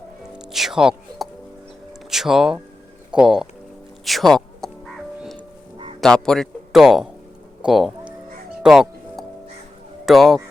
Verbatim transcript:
ছক, ছ ক ছক। তারপরে ট ক টক, ট